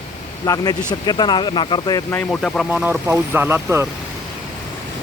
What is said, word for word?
लागण्याची शक्यता ना नाकारता येत नाही मोठ्या प्रमाणावर पाऊस झाला तर.